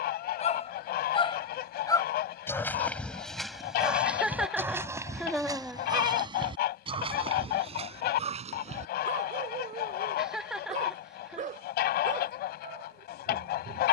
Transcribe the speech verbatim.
(no speech)